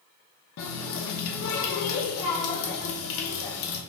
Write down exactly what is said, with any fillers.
(no speech)